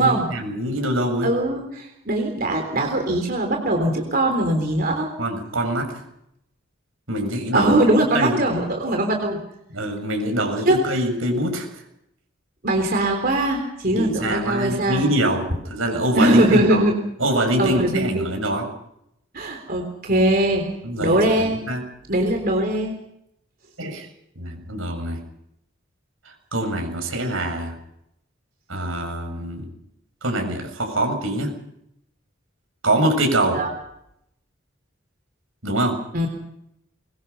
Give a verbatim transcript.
Đúng không? Em nghĩ đâu đâu ấy. Ừ, đấy đã đã gợi ý cho là bắt đầu bằng chữ con rồi còn gì nữa. Con con mắt, mình nghĩ đầu Ừ, đúng là chữ con mắt cây. chứ, không phải con vật đâu. ờ, mình nghĩ đầu chữ Khiếp, cây, cây bút. bay xa quá, chín là Nghĩ tưởng bay xa cao bay quá, nghĩ xa. nhiều, thật ra là overthinking đó, overthinking sẽ ảnh hưởng Overthinking. đến đó. Ok, Rồi đố chị đố đê, khác. đến lượt đố đê. Này, bắt đầu này, câu này nó sẽ là ờ, câu này để khó khó một tí nhé. Có một cây cầu, Được. đúng không? Ừ.